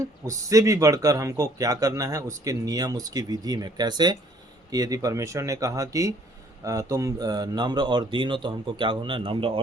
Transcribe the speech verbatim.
उससे भी बढ़कर हमको क्या करना है, उसके नियम, उसकी विधि में कैसे कि यदि परमेश्वर ने कहा कि तुम नम्र और दीन हो तो हमको क्या होना है, नम्र और